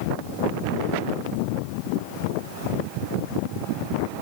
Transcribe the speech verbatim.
(no speech)